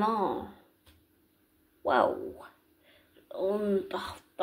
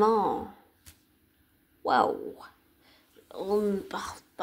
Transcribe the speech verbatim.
Oh. Wow. Und